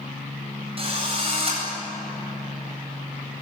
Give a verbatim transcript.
(no speech)